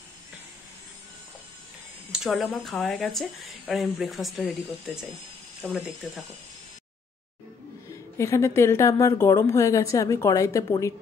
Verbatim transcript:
চলো আমার খাওয়া হয়ে গেছে, এবার আমি ব্রেকফাস্টটা রেডি করতে চাই, তোমরা দেখতে থাকো। এখানে তেলটা আমার গরম হয়ে গেছে, আমি কড়াইতে পনির